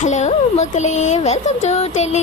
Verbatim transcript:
Hello மக்களே, welcome to Delhi.